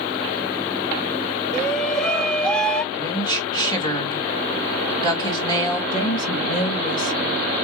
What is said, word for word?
Lynch shivered, dug his nail. James McNeill was